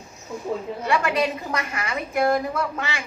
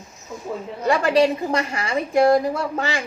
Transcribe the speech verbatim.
แล้วประเด็นคือมาหาไม่เจอนึกว่าบ้าน